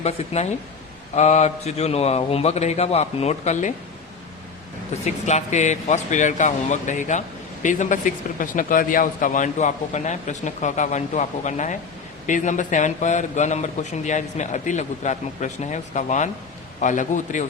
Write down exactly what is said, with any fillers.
बस इतना ही। आपसे जो होमवर्क रहेगा वो आप नोट कर लें। तो सिक्स क्लास के फर्स्ट पीरियड का होमवर्क रहेगा। पेज नंबर सिक्स पर प्रश्न क दिया, उसका वन टू आपको करना है। प्रश्न ख का वन टू आपको करना है। पेज नंबर सेवन पर ग नंबर क्वेश्चन दिया है जिसमें अति लघु उत्तरात्मक प्रश्न है, उसका वन और लघु उत्तरीय